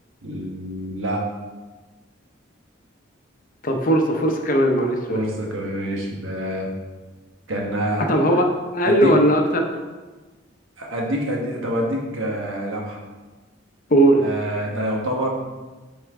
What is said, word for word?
لا. طب فرصة فرصة كمان معلش. فرصة كمان ماشي ده. كان طب هو أقل اديك ولا أكتر؟ اديك أديك طب اديك آه، لمحة. قول. آه، ده يعتبر